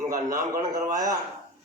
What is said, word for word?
उनका नामकरण करवाया